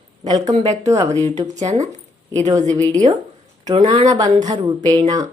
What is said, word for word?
Welcome back to our YouTube channel. ఈరోజు video రుణానుబంధ రూపేణ